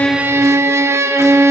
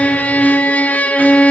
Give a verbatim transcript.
(no speech)